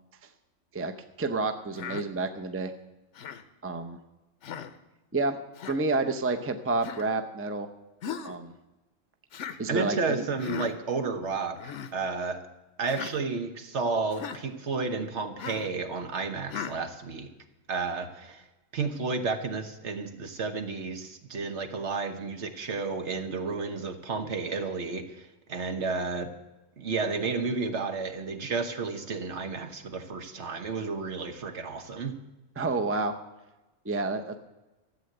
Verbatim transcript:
yeah, Kid Rock was amazing back in the day. Um, yeah, for me, I just like hip hop, rap, metal. Um, I'm into like some like older rock. Uh, I actually saw Pink Floyd and Pompeii on IMAX last week. Uh, Pink Floyd back in the in the seventies did like a live music show in the ruins of Pompeii, Italy, and uh, yeah, they made a movie about it, and they just released it in IMAX for the first time. It was really freaking awesome. Oh wow, yeah, that,